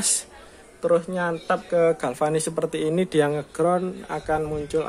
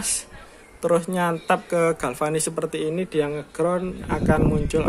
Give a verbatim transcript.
terus nyantap ke galvanis seperti ini, dia ngeground akan muncul